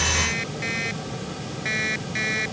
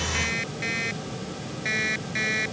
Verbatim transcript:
(no speech)